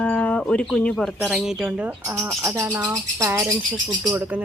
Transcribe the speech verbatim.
ഒരു കുഞ്ഞ് പുറത്തിറങ്ങിയിട്ടുണ്ട്. അതാണ് ആ പാരൻസ് ഫുഡ് കൊടുക്കുന്നത്.